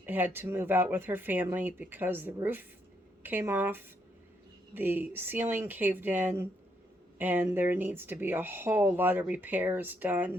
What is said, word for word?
had to move out with her family because the roof came off, the ceiling caved in, and there needs to be a whole lot of repairs done